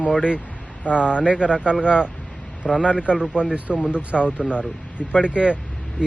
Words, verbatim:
మోడీ అనేక రకాలుగా ప్రణాళికలు రూపొందిస్తూ ముందుకు సాగుతున్నారు. ఇప్పటికే